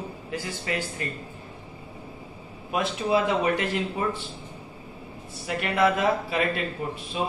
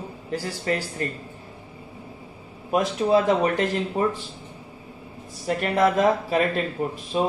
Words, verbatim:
This is phase three. First two are the voltage inputs, second are the current inputs. So